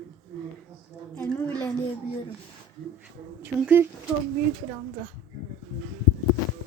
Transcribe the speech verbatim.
Elma bile eleyebiliyorum. Çünkü çok büyük bir anda.